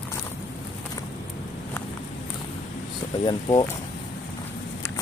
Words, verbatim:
So ayan po.